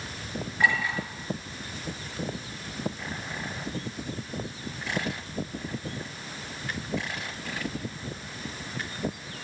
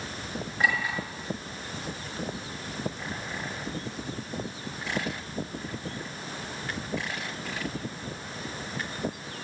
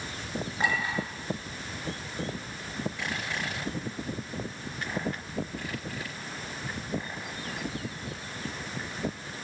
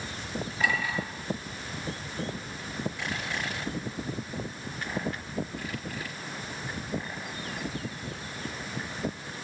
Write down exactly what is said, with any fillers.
(no speech)